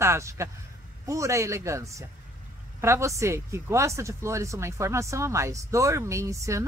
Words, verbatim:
fantástica, pura elegância. Para você que gosta de flores, uma informação a mais. Dormência